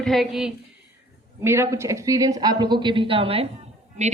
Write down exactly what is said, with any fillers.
है कि मेरा कुछ एक्सपीरियंस आप लोगों के भी काम आए।